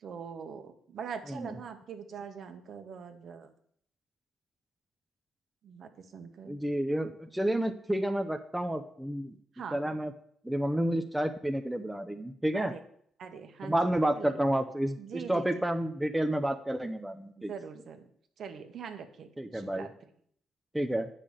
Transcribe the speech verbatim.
तो बड़ा अच्छा हुँ। लगा आपके विचार जानकर और बातें सुनकर। जी, जी। चलिए मैं ठीक है मैं रखता हूँ अब उम, हाँ, चला हाँ। मैं मेरी मम्मी मुझे चाय पीने के लिए बुला रही हैं, ठीक है? अरे! अरे! हाँ बाद जी, में बात चलिए। करता हूँ आपसे इस इस जी, जी, टॉपिक पे जी। हम डिटेल में बात करेंगे बाद में। ठीक है, ज़रूर, ठीक। ज़रूर। चलिए ध्यान रखिएगा। ठीक है, शुभ बाय। रात्रि। ठीक है।